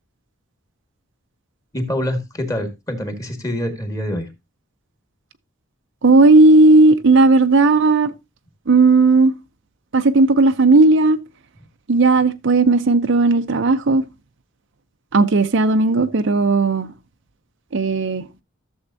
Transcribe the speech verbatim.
Y Paula, ¿qué tal? Cuéntame, ¿qué hiciste el día, el día de hoy? Hoy, la verdad, mm, pasé tiempo con la familia y ya después me centro en el trabajo, aunque sea domingo, pero eh,